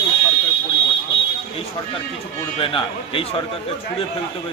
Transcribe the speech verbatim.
এই সরকার পরিবর্তন, এই সরকার কিছু করবে না, এই সরকারকে ছুঁড়ে ফেলতে হবে